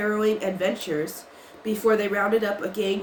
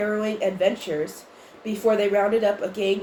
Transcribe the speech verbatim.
harrowing adventures before they rounded up a gang